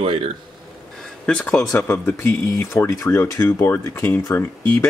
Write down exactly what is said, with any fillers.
Later. Here's a close-up of the P E forty-three oh two board that came from eBay.